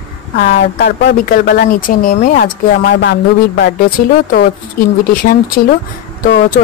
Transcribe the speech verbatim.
আর তারপর বিকালবেলা নিচে নেমে আজকে আমার বান্ধবীর বার্থডে ছিল, তো ইনভিটেশন ছিল, তো